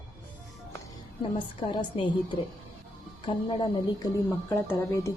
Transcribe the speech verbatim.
ನಮಸ್ಕಾರ ಸ್ನೇಹಿತರೆ, ಕನ್ನಡ ನಲಿಕಲಿ ಮಕ್ಕಳ ತರಬೇತಿ